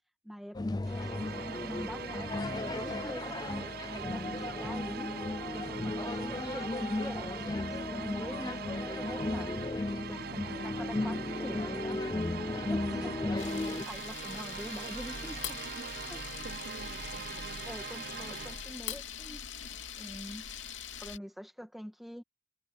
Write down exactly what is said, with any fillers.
Na época não não dá certo, é outra coisa também. Na minha casa, quando chega um dia, né, um mês na frente eu vou voltar. Eu vou começar a cada quatro meses, né. Aí ela falou: "Não, é verdade, eu não pensava nisso". É, continuou, continuei assim. Sim. Falando nisso, acho que eu tenho que